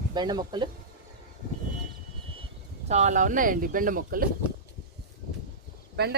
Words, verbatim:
బెండ మొక్కలు చాలా ఉన్నాయండి. బెండ మొక్కలు బెండ